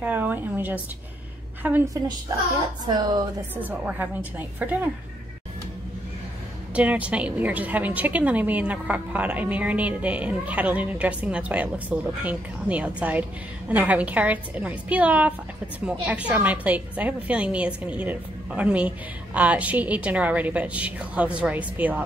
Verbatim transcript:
go, and we just haven't finished it up yet, so this is what we're having tonight for dinner. Dinner tonight, we are just having chicken that I made in the crock pot. I marinated it in Catalina dressing, that's why it looks a little pink on the outside. And then we're having carrots and rice pilaf. I put some more extra on my plate because I have a feeling Mia's going to eat it on me. Uh, she ate dinner already, but she loves rice pilaf.